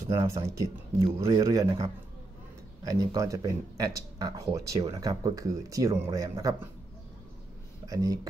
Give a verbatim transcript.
สนทนาภาษาอังกฤษอยู่เรื่อยๆนะครับอันนี้ก็จะเป็น at a hotel นะครับก็คือที่โรงแรมนะครับอันนี้